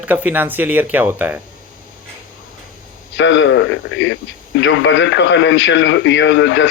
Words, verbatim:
का financial year क्या होता है? सर जो बजट का फाइनेंशियल ईयर